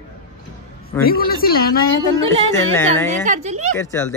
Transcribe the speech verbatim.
नहीं लेना है तो लेना है, कर चलते